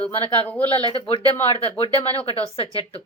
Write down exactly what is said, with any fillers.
మనకు ఆ ఊర్లలో అయితే బొడ్డెమ్మ ఆడతారు. బొడ్డెమ్మ అని ఒకటి వస్తుంది చెట్టు,